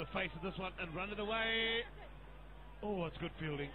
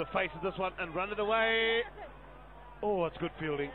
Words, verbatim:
The face of this one and run it away. Oh, it's good fielding.